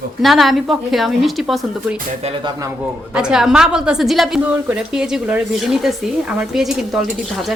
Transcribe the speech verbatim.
না না আমি পক্ষে আমি মিষ্টি পছন্দ করি। তাহলে তো আপনি আমাকে আচ্ছা মা বলতেছে জিলাপি দূর করে পেঁয়াজি গুলো ভেজে নিতেছি। আমার পেঁয়াজি কিন্তু অলরেডি ভাজা